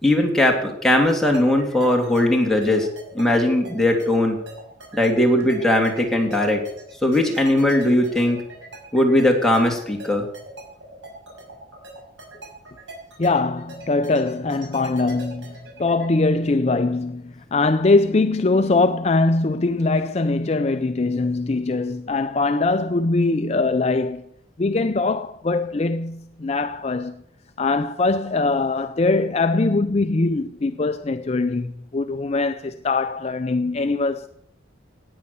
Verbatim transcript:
Even cap- camels are known for holding grudges. Imagine their tone, like they would be dramatic and direct. So, which animal do you think would be the calmest speaker? Yeah, turtles and pandas. Top tier chill vibes. And they speak slow, soft, and soothing like the nature meditations teachers. And pandas would be uh, like, we can talk, but let's nap first. And first, uh, their every would be heal people's naturally. Would humans start learning animals